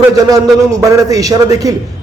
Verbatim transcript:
जन आंदोलन उभारण्याचा इशारा देखील